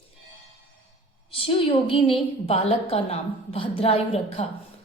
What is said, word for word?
शिव योगी ने बालक का नाम भद्रायु रखा।